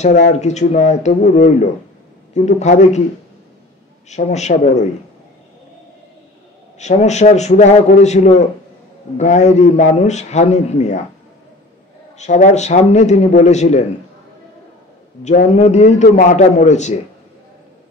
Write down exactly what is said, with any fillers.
ছাড়া আর কিছু নয়, তবু রইল, কিন্তু খাবে কি? সমস্যা বড়ই। সমস্যার সুরাহা করেছিল গাঁয়েরই মানুষ হানিফ মিয়া। সবার সামনে তিনি বলেছিলেন, জন্ম দিয়েই তো মাটা মরেছে,